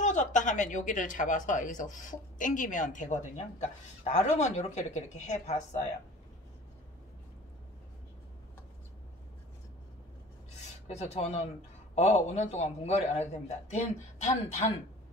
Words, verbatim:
틀어졌다 하면 여기를 잡아서 여기서 훅 당기면 되거든요. 그러니까 나름은 이렇게 이렇게 이렇게 해봤어요. 그래서 저는 어, 오 년 동안 분갈이 안 해도 됩니다. 단, 단, 단